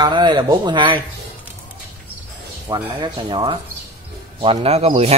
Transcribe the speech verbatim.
Nó đây là bốn mươi hai, hoành nó rất là nhỏ, hoành nó có mười hai.